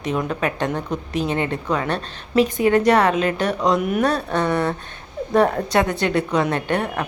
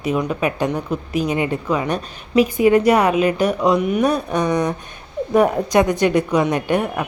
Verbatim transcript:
കത്തി കൊണ്ട് പെട്ടെന്ന് കുത്തി ഇങ്ങനെ എടുക്കുവാണ്. മിക്സിയുടെ ജാറിലിട്ട് ഒന്ന് ചതച്ചെടുക്കുക. എന്നിട്ട്